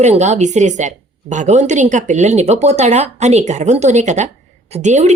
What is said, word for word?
దూరంగా విసిరేశారు. భగవంతుడు ఇంకా పిల్లల్నివ్వపోతాడా అనే గర్వంతోనే కదా దేవుడి